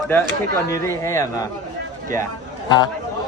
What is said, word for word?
Dah, saya kau diri hayang ah, ya. Ha?